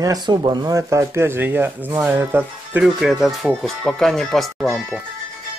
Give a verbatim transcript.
Не особо, но это опять же, я знаю этот трюк и этот фокус, пока не поставил лампу.